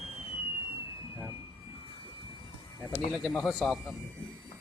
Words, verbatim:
ครับแต่ตอนนี้เราจะมาทดสอบกับ